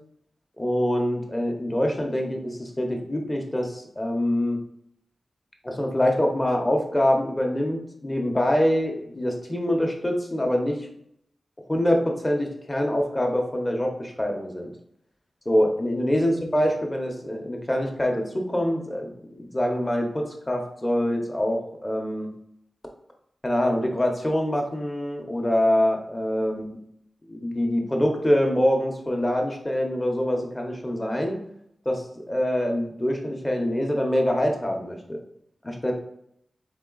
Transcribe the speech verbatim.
Und äh, in Deutschland, denke ich, ist es relativ üblich, dass, ähm, dass man vielleicht auch mal Aufgaben übernimmt nebenbei, die das Team unterstützen, aber nicht hundertprozentig die Kernaufgabe von der Jobbeschreibung sind. So, in Indonesien zum Beispiel, wenn es eine Kleinigkeit dazukommt, sagen wir mal, die Putzkraft soll jetzt auch, ähm, keine Ahnung, Dekoration machen oder ähm, die, die Produkte morgens vor den Laden stellen oder sowas, kann es schon sein, dass äh, ein durchschnittlicher Indonesier dann mehr Gehalt haben möchte. Anstatt